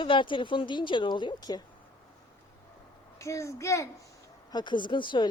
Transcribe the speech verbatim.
Ver telefonu deyince ne oluyor ki? Kızgın. Ha kızgın söyle.